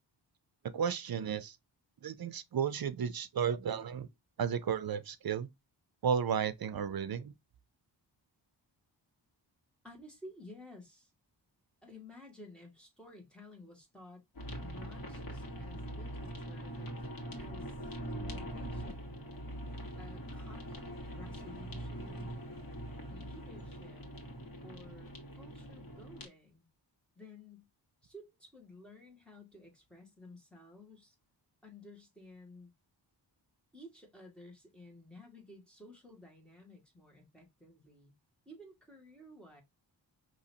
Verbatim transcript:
The question is, do you think school should teach storytelling as a core life skill while writing or reading? Honestly, yes. Imagine if storytelling was taught not just as literature, but as communication, uh, conflict resolution, leadership, or culture building, then students would learn how to express themselves, understand each other's, and navigate social dynamics more effectively, even career wise.